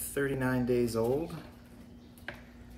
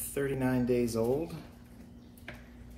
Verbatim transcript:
thirty-nine days old.